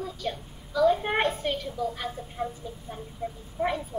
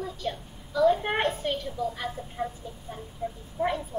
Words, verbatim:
Alyssa is suitable as the transmit center for important